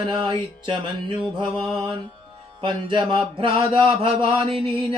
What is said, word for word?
നായിച്ച മഞ്ഞു ഭവാൻ പഞ്ചമഭ്രാതാ ഭവാനി നീ